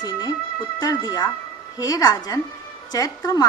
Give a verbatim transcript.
जी ने उत्तर दिया, हे राजन, चैत्र